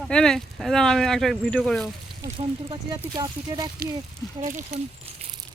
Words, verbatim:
এনে আমি একটা ভিডিও করে সন্তুর কাছে যাচ্ছি চা পিঠে রাখিয়ে